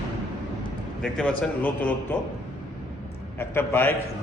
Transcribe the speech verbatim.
দেখতে পাচ্ছেন নতুনত্ব একটা বাইক